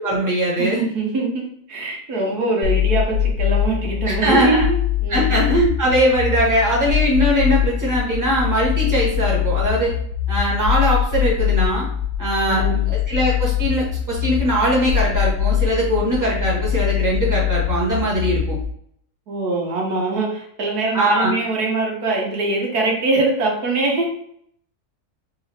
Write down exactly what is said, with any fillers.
வர முடியாது. ரொம்ப ஒரு இடியாப்ப சிக்கல்ல மாட்டிக்கிட்ட மாதிரி. ம். அதே மாரி தாங்க. அதுலயும் இன்னொன்னு என்ன பிரச்சனை அப்டின்னா, மல்டி சாய்ஸா இருக்கும். அதாவது அ நாலு ஆப்ஷன் இருக்குதுன்னா, ஆ ம். சில கொஸ்டின்ல கொஸ்டினுக்கு நாலுமே கரெக்ட்டா இருக்கும். சிலதுக்கு ஒண்ணு கரெக்ட்டா இருக்கும். சிலதுக்கு ரெண்டு கரெக்ட்டா இருக்கும். அந்த மாதிரி இருக்கும். ஓ! ஆமா. சில நேரம் ஆ. நாலுமே ஒரே மாரி இருக்கும். இதுல எது கரெக்ட்டு எது தப்புன்னே